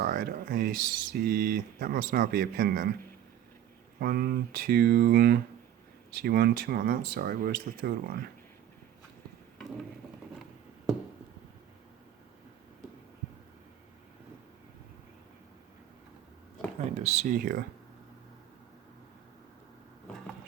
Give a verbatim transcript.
I see, that must not be a pin then. One, two, see one, two on that side. Where's the third one? Trying to see here.